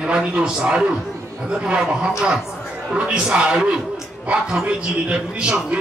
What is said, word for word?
ìran nínú sàárè àtẹ́bíwá Muhammad ló ní sàárè bákan méjì ní definition